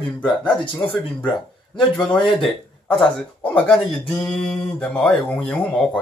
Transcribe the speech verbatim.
bimbra na de chimo fe bimbra na adwuma no ye de atase o magane ye din da ma wa ye won ye hu ma